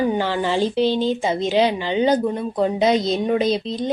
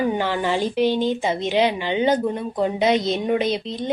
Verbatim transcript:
நான் அழிப்பேனே தவிர நல்ல குணம் கொண்ட என்னுடைய பிள்ளை